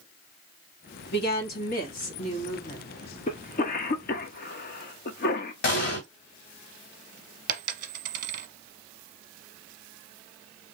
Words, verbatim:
began to miss new movement.